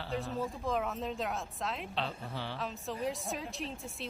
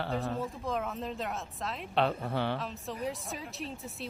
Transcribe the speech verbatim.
There's multiple around there that are outside. Uh, uh-huh. Um, so we're searching to see